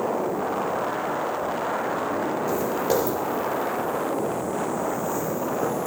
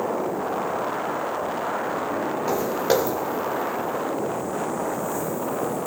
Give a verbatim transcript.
(no speech)